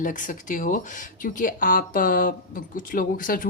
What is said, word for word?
लग सकते हो, क्योंकि आप कुछ लोगों के साथ